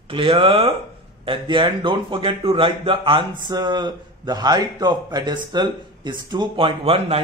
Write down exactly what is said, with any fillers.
Clear? At the end, don't forget to write the answer. The height of pedestal is two point one nine